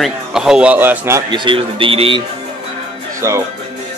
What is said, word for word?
A whole lot last night because he was the D D. So